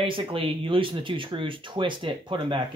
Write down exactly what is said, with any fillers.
Basically, you loosen the two screws, twist it, put them back in.